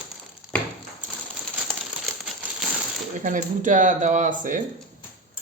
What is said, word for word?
এখানে দুটা দেওয়া আছে।